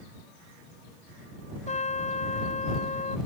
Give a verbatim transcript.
(no speech)